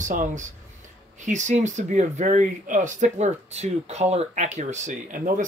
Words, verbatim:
songs, he seems to be a very uh, stickler to color accuracy. And though this